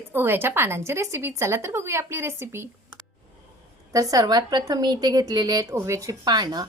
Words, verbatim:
ओव्याच्या पानांची रेसिपी. चला तर बघूया आपली रेसिपी. तर सर्वात प्रथम मी इथे घेतलेली आहेत ओव्याची पानं